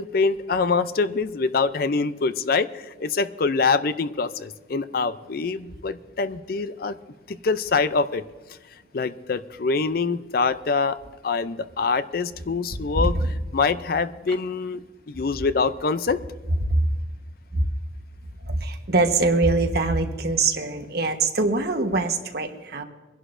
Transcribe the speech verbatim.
paint a masterpiece without any inputs, right? It's a collaborating process in a way, but then there are ethical side of it, like the training data and the artist whose work might have been used without consent. That's a really valid concern. It's the Wild West right now.